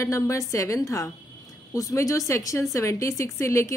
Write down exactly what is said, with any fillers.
number seven था उसमें जो सेक्शन सेवेंटी सिक्स से लेके